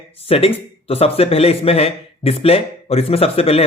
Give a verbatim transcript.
settings, तो सबसे पहले इसमें है डिस्प्ले और इसमें सबसे पहले